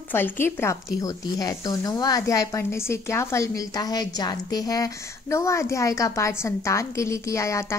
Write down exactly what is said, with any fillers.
फल की प्राप्ति होती है। तो नौवां अध्याय पढ़ने से क्या फल मिलता है जानते हैं। नौवां अध्याय का पाठ संतान के लिए किया जाता है।